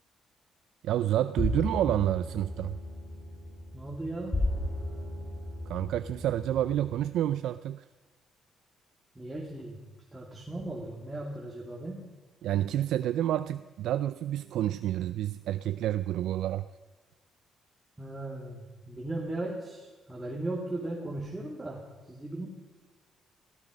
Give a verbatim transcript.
Ya Zat, duydun mu olanları sınıftan? Ne oldu ya? Kanka kimse Recep abiyle konuşmuyormuş artık. Niye ki? Bir tartışma mı oldu? Ne yaptı Recep abi? Yani kimse dedim artık, daha doğrusu biz konuşmuyoruz, biz erkekler grubu olarak. Ha, bilmem, ne hiç haberim yoktu. Ben konuşuyorum da sizi bilmiyorum.